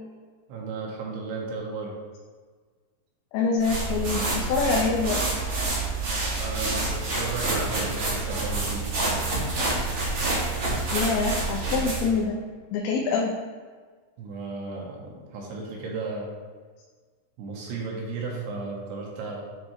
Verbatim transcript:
انا الحمد لله، انت إيه اخبارك؟ انا زي الفل. بتتفرج على ايه دلوقتي؟ انا بتفرج على مسلسل ابو. ياه، عارفاه الفيلم ده ده كئيب قوي. ما حصلت لي كده مصيبة كبيرة فقررت